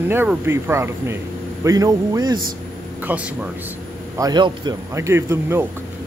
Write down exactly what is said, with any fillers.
Never be proud of me. But you know who is? Customers. I helped them. I gave them milk.